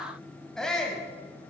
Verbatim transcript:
Hey!